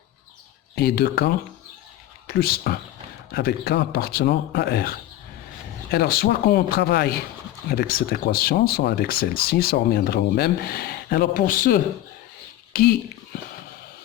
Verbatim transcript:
et de K plus un, avec K appartenant à R. Alors, soit qu'on travaille avec cette équation, soit avec celle-ci, ça reviendra au même. Alors, pour ceux qui